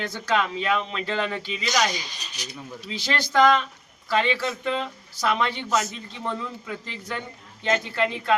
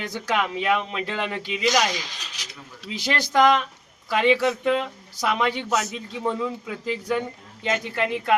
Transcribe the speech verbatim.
याचं काम या मंडळानं केलेलं आहे। विशेषतः कार्यकर्ते सामाजिक बांधिलकी म्हणून प्रत्येक जण या ठिकाणी